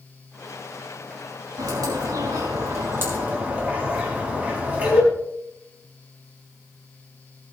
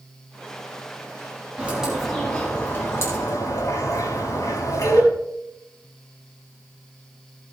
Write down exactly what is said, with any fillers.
(no speech)